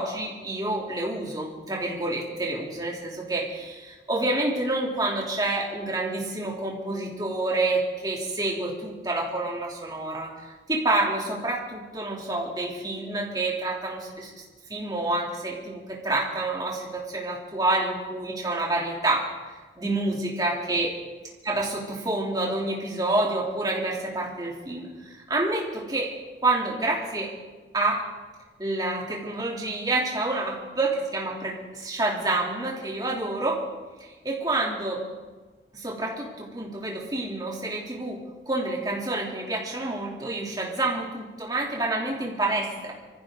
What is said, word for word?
oggi io le uso, tra virgolette, le uso, nel senso che ovviamente non quando c'è un grandissimo compositore che segue tutta la colonna sonora. Ti parlo soprattutto, non so, dei film che trattano s- s- film o anche serie tivù che trattano, no, situazioni attuali in cui c'è una varietà di musica che fa da sottofondo ad ogni episodio oppure a diverse parti del film. Ammetto che quando, grazie alla tecnologia, c'è un'app che si chiama Pre- Shazam, che io adoro, e quando soprattutto appunto vedo film o serie tivù con delle canzoni che mi piacciono molto, io Shazam tutto, ma anche banalmente in palestra.